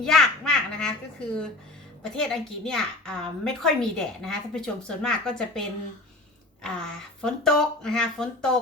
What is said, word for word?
ยากมากนะคะก็คือประเทศอังกฤษเนี่ยไม่ค่อยมีแดดนะคะท่านผู้ชมส่วนมากก็จะเป็นฝนตกนะคะฝนตก